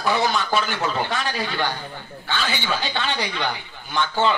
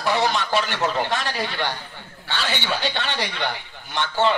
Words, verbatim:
कहबो माकड़ नहीं बोलबो काना कहि जिबा काना कहि जिबा ए काना कहि जिबा माकड़